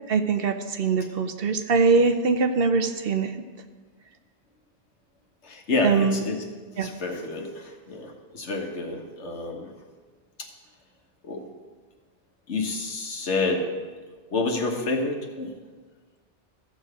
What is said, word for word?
I think I've seen the posters. I think I've never seen it. Yeah, it's Um, it's it's yeah. very good. Yeah, it's very good. Um, well, you said what was your favorite?